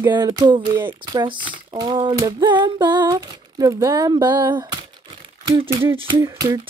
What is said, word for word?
Gonna pull the express on November, November. Do, do, do, do, do,